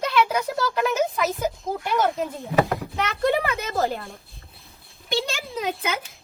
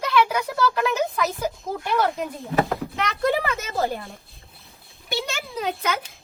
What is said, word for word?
Head dress നോക്കണമെങ്കിൽ size കൂട്ടുകയും കുറയ്ക്കുകയും ചെയ്യാം. വാക്വലും അതേപോലെയാണ്. പിന്നെ എന്ന് വെച്ചാൽ